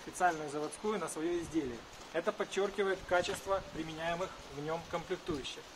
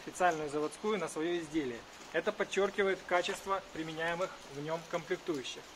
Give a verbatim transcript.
специальную заводскую на свое изделие. Это подчеркивает качество применяемых в нем комплектующих.